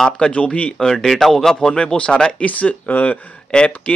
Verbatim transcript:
आपका जो भी डेटा होगा फ़ोन में वो सारा इस ऐप के